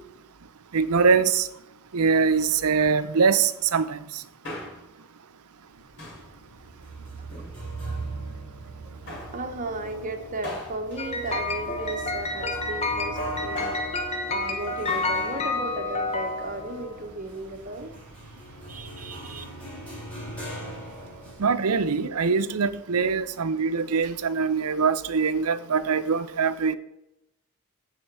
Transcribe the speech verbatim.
Ignorance yeah, is a bless sometimes. Uh-huh, I get that. For me, the awareness uh, has been constantly uh, motivator. What about other tech? Are you into gaming at all? Not really. I used to that play some video games and when I was too younger, but I don't have to